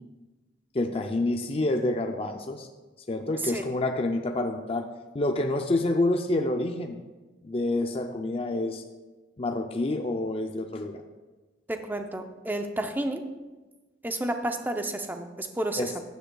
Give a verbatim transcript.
que el tahini sí es de garbanzos, ¿cierto? Y que sí. es como una cremita para untar. Lo que no estoy seguro es si el origen de esa comida es marroquí o es de otro lugar. Te cuento, el tahini es una pasta de sésamo, es puro sésamo. Es